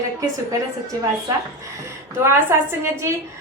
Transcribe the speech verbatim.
रखे शुक्र है सच्चे बादशाह। तो हाँ सत्संगत जी